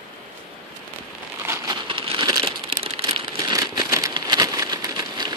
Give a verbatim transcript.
(no speech)